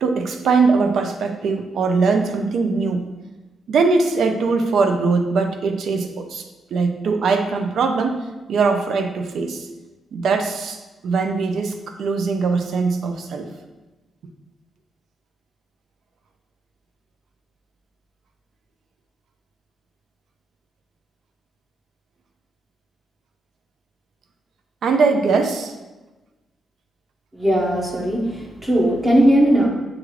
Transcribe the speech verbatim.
to expand our perspective or learn something new, then it's a tool for growth, but it is like to hide from problem we are afraid to face. That's when we risk losing our sense of self. And I guess Yeah, sorry. True. Can you hear me now?